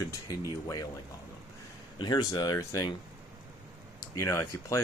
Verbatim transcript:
continue wailing on them. And here's the other thing. You know, if you play